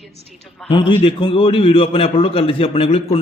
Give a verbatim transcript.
ਹੁਣ ਤੁਸੀਂ ਦੇਖੋਗੇ ਉਹ ਜਿਹੜੀ ਵੀਡੀਓ ਆਪਾਂ ਨੇ ਅਪਲੋਡ ਕਰ ਲਈ ਸੀ ਆਪਣੇ ਕੋਲ